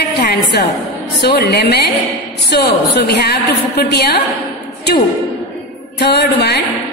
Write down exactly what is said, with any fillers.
correct answer. So lemon, so. So we have to put here two. Third one.